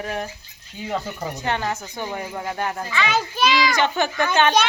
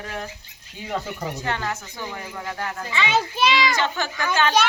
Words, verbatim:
तर छान असं स्वभाव आहे बघा दादा फक्त काल